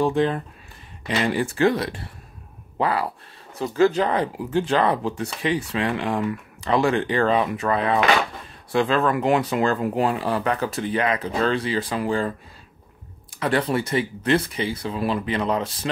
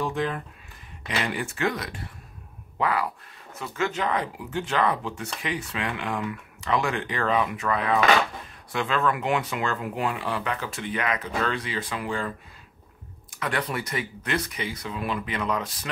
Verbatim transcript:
there, and it's good. Wow. So good job, good job with this case, man. Um, I'll let it air out and dry out. So if ever I'm going somewhere, if I'm going uh, back up to the Yak or Jersey or somewhere, I definitely take this case if I'm going to be in a lot of snow.